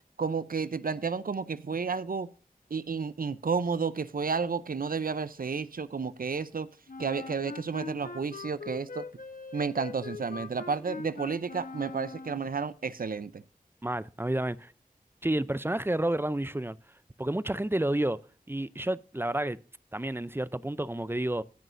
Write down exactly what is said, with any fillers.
como que te planteaban como que fue algo i- in- incómodo, que fue algo que no debió haberse hecho, como que esto, que había que, había que someterlo a juicio, que esto. Me encantó, sinceramente. La parte de política me parece que la manejaron excelente. Mal, a mí también. Che, y el personaje de Robert Downey junior, porque mucha gente lo odió, y yo la verdad que también en cierto punto como que digo.